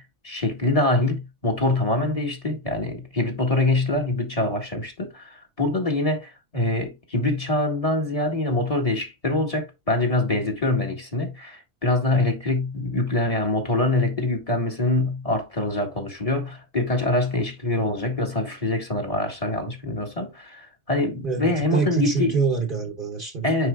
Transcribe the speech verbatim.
Şekli dahil motor tamamen değişti. Yani hibrit motora geçtiler. Hibrit çağı başlamıştı. Burada da yine e, hibrit çağından ziyade yine motor değişiklikleri olacak. Bence biraz benzetiyorum ben ikisini. Biraz daha elektrik yüklen yani motorların elektrik yüklenmesinin arttırılacağı konuşuluyor. Birkaç araç değişiklikleri olacak. Biraz hafifleyecek sanırım araçlar yanlış bilmiyorsam. Hani Evet, ve bir tık daha Hamilton gittiği küçültüyorlar galiba araçları. evet